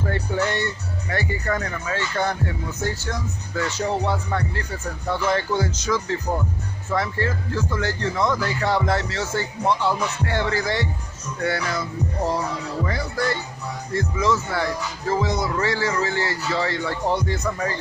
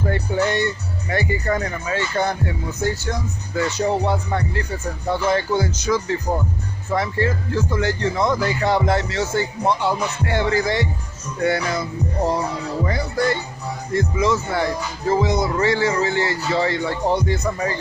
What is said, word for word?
They play Mexican and American musicians. The show was magnificent. That's why I couldn't shoot before. So I'm here just to let you know they have live music almost every day. And um, on Wednesday is blues night. You will really, really enjoy like all these American